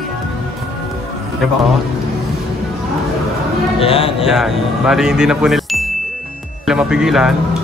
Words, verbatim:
Yan ba ako? Yan, yan. Yan. Bali, hindi na po nila mapigilan.